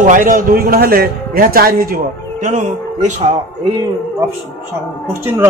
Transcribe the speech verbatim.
Y दुई गुण हेले यह चार हो तेणु क्वेश्चन